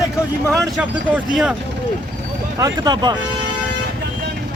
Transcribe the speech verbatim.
ਦੇਖੋ ਜੀ ਮਹਾਨ ਸ਼ਬਦਕੋਸ਼ ਦੀਆਂ ਆ ਕਿਤਾਬਾਂ